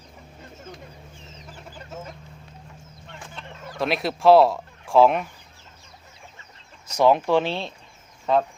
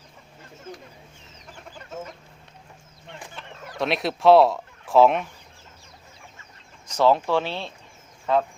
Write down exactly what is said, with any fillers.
ตัวนี้คือพ่อของสองตัวนี้ครับ